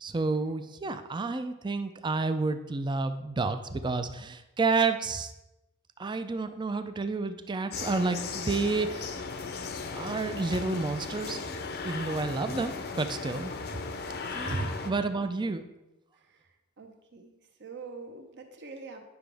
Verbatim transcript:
So, yeah, I think I would love dogs because cats, I do not know how to tell you, but cats are like they are little monsters, even though I love them, but still. What about you? Okay, so that's really up